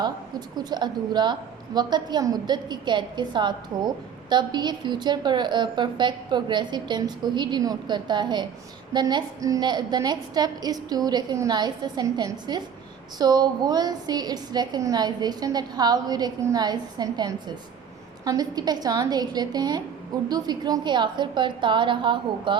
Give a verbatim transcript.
कुछ कुछ अधूरा वक़्त या मुद्दत की कैद के साथ हो तब भी ये फ्यूचर परफेक्ट प्रोग्रेसिव टेंस को ही डिनोट करता है। The next the next step is to recognise the sentences. So we will see it's recognisation, that how we recognise sentences. हम इसकी पहचान देख लेते हैं। उर्दू फ़िक्रों के आखिर पर ता रहा होगा,